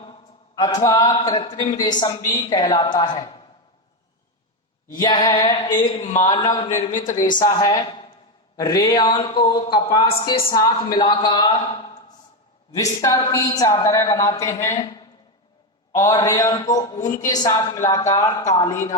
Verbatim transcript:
अथवा कृत्रिम रेशम भी कहलाता है। यह एक मानव निर्मित रेशा है। रेयॉन को कपास के साथ मिलाकर विस्तर की चादरें बनाते हैं और रेयॉन को ऊन के साथ मिलाकर कालीन